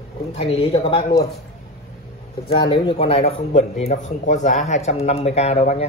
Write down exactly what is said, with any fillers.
cũng thanh lý cho các bác luôn. Thực ra nếu như con này nó không bẩn thì nó không có giá hai trăm năm mươi k đâu bác nhé.